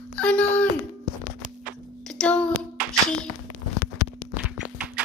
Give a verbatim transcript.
Oh no! The dog, she...